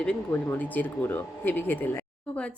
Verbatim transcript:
দেবেন গোলমরিচের গুঁড়ো, হেভি খেতে লাগে। খুব